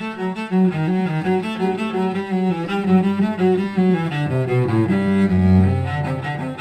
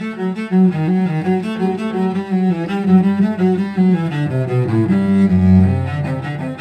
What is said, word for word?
(no speech)